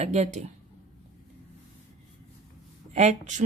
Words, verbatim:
get it. H